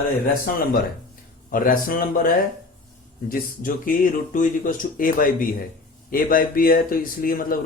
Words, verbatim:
rational number है और rational number है जिस जो कि root two is equal to A by B है, ए बाई बी है तो इसलिए मतलब